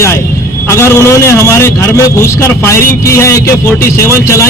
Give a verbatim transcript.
अगर उन्होंने हमारे घर में घुसकर फायरिंग की है, ए के फोर्टी सेवन चलाई